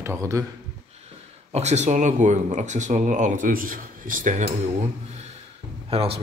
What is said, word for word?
Tağıdır. Aksesuarlar qoyulmur. Aksesuarlar alacaq öz istəyinə uyğun. Hər hansı